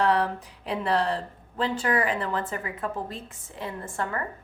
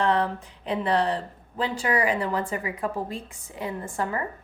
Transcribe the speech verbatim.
um, in the winter and then once every couple weeks in the summer.